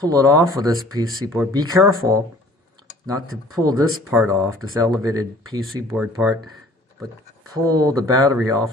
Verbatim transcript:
pull it off with this P C board. Be careful not to pull this part off, this elevated P C board part, but pull the battery off